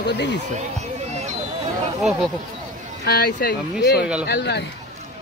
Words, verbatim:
কত দিছো? ওহো খাইছে মিস হয়ে গেল।